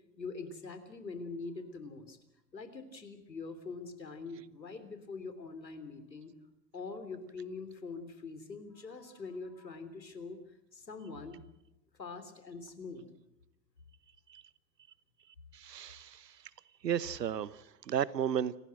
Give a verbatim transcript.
You exactly when you need it the most, like your cheap earphones dying right before your online meeting, or your premium phone freezing just when you're trying to show someone fast and smooth. Yes, uh, that moment